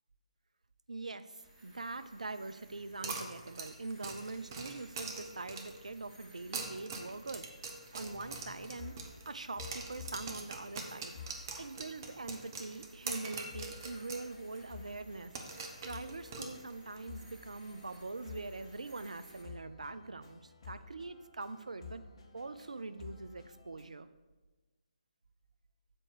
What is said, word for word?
Yes, that diversity is unforgettable. In government school, you sit beside the kid of a daily wage worker on one side and a shopkeeper's son on the other side. It builds empathy, humility, and real world awareness. Private schools sometimes become bubbles where everyone has similar backgrounds. That creates comfort but also reduces exposure.